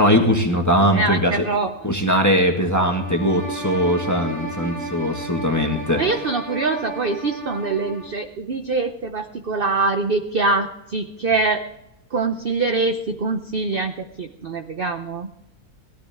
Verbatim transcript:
No, io cucino tanto, mi piace troppo cucinare pesante, gozzo, cioè nel senso Ma io assolutamente. sono curiosa, poi esistono delle rice- ricette particolari, dei piatti che consiglieresti, consigli anche a chi non è vegano?